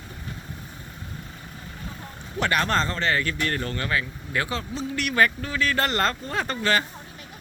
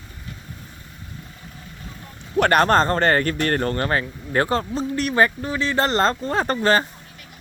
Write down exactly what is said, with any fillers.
ว่าดราม่าเข้าได้คลิปนี้ได้ลงแล้วแม่งเดี๋ยวก็มึงดีแม็กดูดีด้านหลังกูว่าต้องเลย